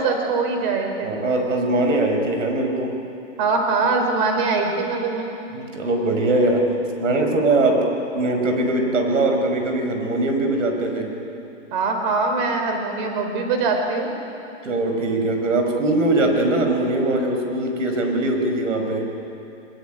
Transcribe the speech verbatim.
सच हो ही जाएगी। आजमाने आए थे है मेरे को। हाँ हाँ आजमाने आई थी मैं। चलो बढ़िया यार। मैंने सुना आप कभी कभी तबला और कभी कभी हारमोनियम भी बजाते थे। हाँ हाँ मैं हारमोनियम अब भी बजाती हूँ। चलो ठीक है, फिर आप स्कूल में बजाते हैं ना हारमोनियम, और जब स्कूल की असेंबली होती थी वहाँ पे।